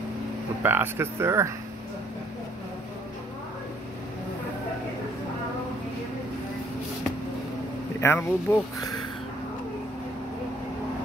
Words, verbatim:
The baskets there. The animal book.